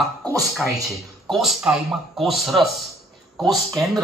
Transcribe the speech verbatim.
આ કોષકાય છે. કોષકાયમાં કોષરસ, કોષ કેન્દ્ર